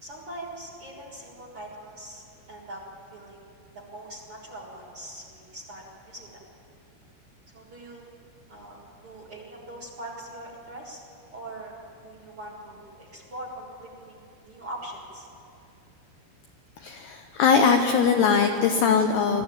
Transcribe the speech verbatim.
Sometimes even simple titles end up feeling the most natural once we start using them. So do you uh, do any of those sparks your interest, or do you want to explore completely new options? I actually like the sound of